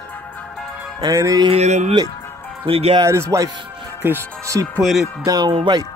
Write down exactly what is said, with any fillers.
And he hit a lick when he got his wife, cause she put it down right.